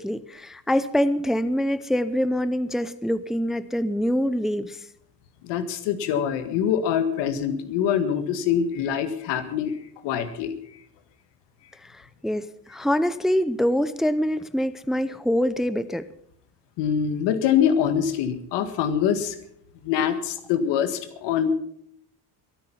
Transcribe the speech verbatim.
Exactly. I spend ten minutes every morning just looking at the new leaves. That's the joy. You are present. You are noticing life happening quietly. Yes, honestly, those ten minutes makes my whole day better. Hmm, but tell me honestly, are fungus gnats the worst on